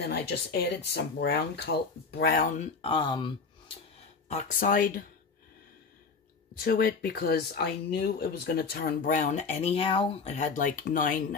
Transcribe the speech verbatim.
Then I just added some brown brown um, oxide to it because I knew it was going to turn brown anyhow. It had like nine